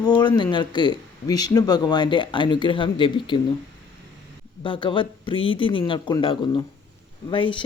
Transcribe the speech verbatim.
അപ്പോൾ നിങ്ങൾക്ക് വിഷ്ണു ഭഗവാന്റെ അനുഗ്രഹം ലഭിക്കുന്നു. ഭഗവത് പ്രീതി നിങ്ങൾക്കുണ്ടാകുന്നു. വൈശ